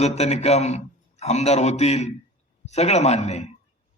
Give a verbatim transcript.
दत्त निकम आमदार होतील, सगळं मान्य आहे.